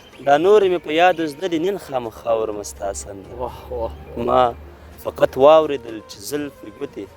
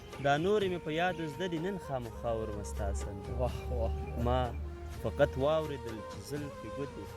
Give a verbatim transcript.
دا نورې مې په یادو زده دي نن خامخا ورمه ستا څنډه واه واه ما فقط واورېدل چې زلفې ګوتې